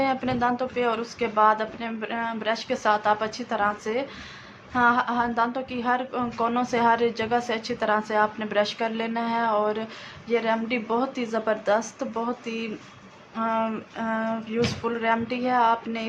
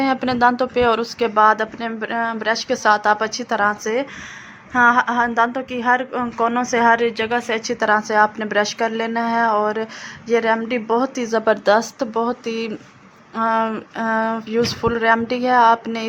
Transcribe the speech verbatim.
अपने दांतों पे और उसके बाद अपने ब्रश के साथ आप अच्छी तरह से हाँ हाँ दांतों की हर कोनों से हर जगह से अच्छी तरह से आपने ब्रश कर लेना है। और ये रेमेडी बहुत ही ज़बरदस्त बहुत ही यूज़फुल रेमेडी है। आपने